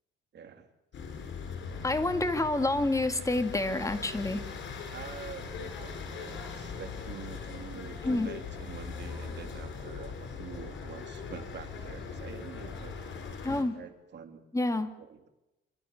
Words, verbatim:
Yeah. I wonder how long you stayed there actually. Uh, it like two two two Mm. nights and one day, and then after a few months went back there because I enjoyed it. Oh, I had fun yeah. going.